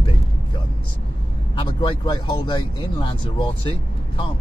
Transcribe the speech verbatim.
big guns. Have a great, great holiday in Lanzarote. Can't